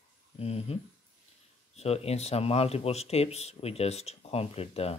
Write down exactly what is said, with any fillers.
Mm-hmm. So in some multiple steps we just complete the